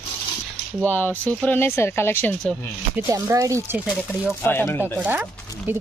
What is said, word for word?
Wow super ఉన్నాయి sir collections with embroidery ఇచ్చేసాడు ఇక్కడ యోగ్ పాట్ అంతా కూడా. ఇది